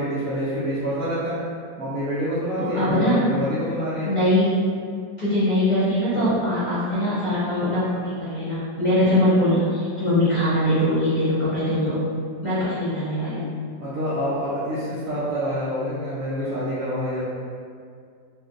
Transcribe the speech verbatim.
बीच में देश के बीच पढ़ता रहता है। मम्मी बेटे को तो सुनाती है, अब ना पापा अपने पति को सुना रही है। नहीं, तुझे नहीं करनी है ना तो अब आ- आज से ना सारा काम अपना खुद ही कर लेना। मेरे से मत बोलना कि मम्मी खाना दे दो, ये दे दो, कपड़े धुल दो। मैं कुछ नहीं करने वाली। मतलब अब अब इस स्तर तक आया हो गया क्या मेरे को शादी करवानी जब?